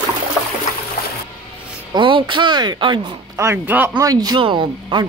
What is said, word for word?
Okay, I, I got my job. I